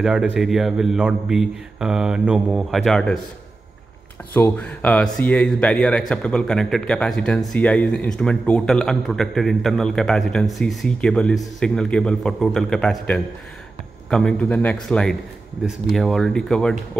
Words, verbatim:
hazardous area will not be uh, no more hazardous. So uh, C A is barrier acceptable connected capacitance, C I is instrument total unprotected internal capacitance, C C cable is signal cable for total capacitance. Coming to the next slide, this we have already covered.